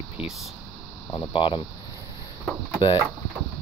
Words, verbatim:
piece on the bottom. But